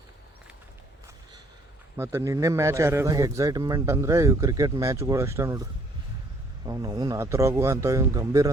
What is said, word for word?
ಮತ್ತು ನಿನ್ನೆ ಮ್ಯಾಚ್ ಯಾರ್ಯಾರ ಎಕ್ಸೈಟ್ಮೆಂಟ್ ಅಂದರೆ ಇವು ಕ್ರಿಕೆಟ್ ಮ್ಯಾಚ್ಗಳು ಅಷ್ಟೇ ನೋಡು. ಅವ್ನು ಅವ್ನು ಆತರಾಗುವ ಅಂತ ಇವ್ನು ಗಂಭೀರ